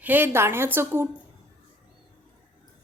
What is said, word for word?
हे दाण्याचं कूट